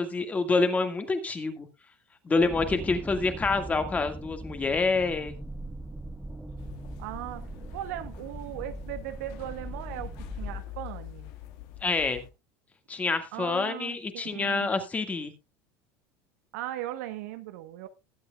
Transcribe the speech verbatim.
O do alemão é muito antigo. O do alemão é aquele que ele fazia casal com as duas mulheres. Ah, o, esse B B B do alemão é o que tinha a Fanny? É. Tinha a Fanny ah, e tinha a Siri. Ah, eu lembro. Eu